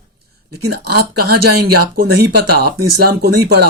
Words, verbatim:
लेकिन आप कहां जाएंगे आपको नहीं पता, आपने इस्लाम को नहीं पढ़ा,